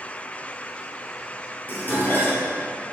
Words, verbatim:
(no speech)